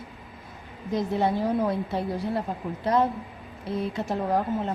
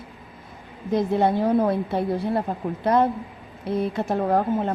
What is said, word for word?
desde el año noventa y dos en la facultad, eh, catalogado como la